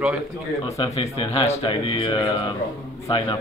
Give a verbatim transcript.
Och sen finns det en hashtag, det är uh, sign up.